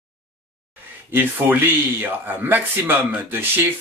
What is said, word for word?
Il faut lire un maximum de chiffres